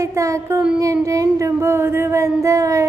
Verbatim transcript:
தாக்கும் என்றென்றும் போது வந்தாள்.